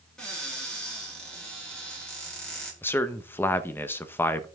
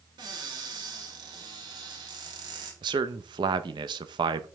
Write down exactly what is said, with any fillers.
A certain flabbiness of fiber